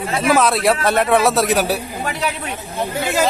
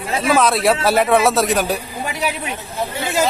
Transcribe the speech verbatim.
ഒന്ന് മാറിക്കാം, നല്ലതായിട്ട് വെള്ളം തെറിക്കുന്നുണ്ട്.